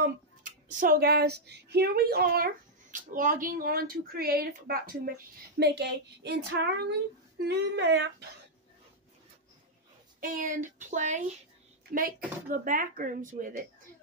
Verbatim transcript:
Um, so guys, here we are, logging on to Creative, about to make, make a entirely new map and play, make the back rooms with it.